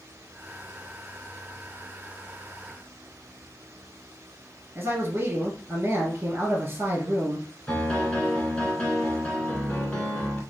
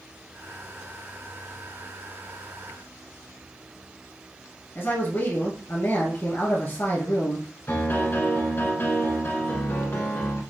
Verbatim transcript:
As I was waiting, a man came out of a side room.